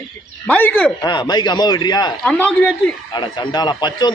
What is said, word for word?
மைக்கு மைக்கு அம்மா வெட்டியா? அம்மாவுக்கு வெட்டி. அட சண்டால பச்சை